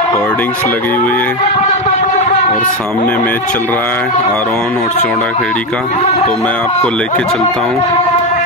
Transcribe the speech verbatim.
Hoardings लगी हुई है और सामने मैच चल रहा है आरोन और चौड़ा खेड़ी का। तो मैं आपको लेके चलता हूँ।